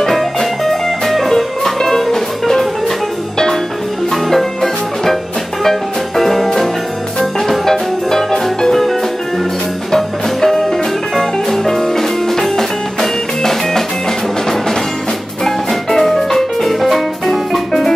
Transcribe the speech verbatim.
(no speech)